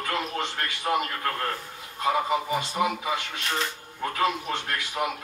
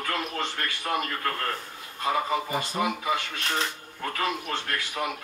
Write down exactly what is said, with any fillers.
Butun O'zbekiston yutug'i, Qoraqalpog'iston tashvishi, butun O'zbekiston